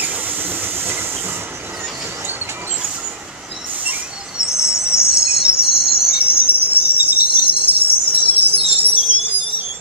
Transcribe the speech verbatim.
(no speech)